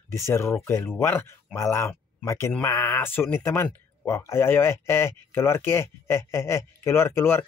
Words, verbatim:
diseru keluar malah makin masuk nih teman. Wow, ayo ayo eh eh keluar ke eh eh eh eh keluar keluar